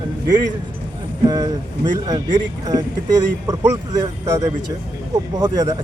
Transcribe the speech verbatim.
dairy dairy ਕਿਤੇ ਦੀ ਪ੍ਰਫੁੱਲਤਾ ਦੇ ਵਿੱਚ ਉਹ ਬਹੁਤ ਜ਼ਿਆਦਾ